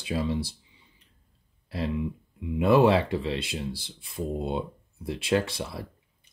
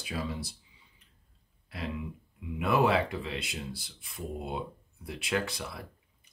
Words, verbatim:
Germans, and no activations for the Czech side.